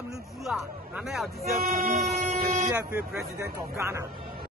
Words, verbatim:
Nana is the president of Ghana.